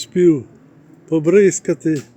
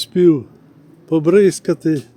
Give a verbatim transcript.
Спів побризкати